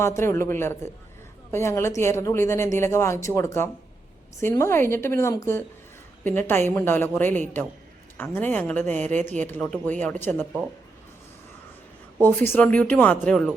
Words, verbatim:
മാത്രമേ ഉള്ളൂ പിള്ളേർക്ക്. അപ്പോൾ ഞങ്ങൾ തിയേറ്ററിൻ്റെ ഉള്ളിൽ തന്നെ എന്തെങ്കിലുമൊക്കെ വാങ്ങിച്ചു കൊടുക്കാം. സിനിമ കഴിഞ്ഞിട്ട് പിന്നെ നമുക്ക് പിന്നെ ടൈം ഉണ്ടാവില്ല, കുറേ ലേറ്റാവും. അങ്ങനെ ഞങ്ങൾ നേരെ തിയേറ്ററിലോട്ട് പോയി. അവിടെ ചെന്നപ്പോൾ ഓഫീസ് റൗണ്ട് ഡ്യൂട്ടി മാത്രമേ ഉള്ളൂ.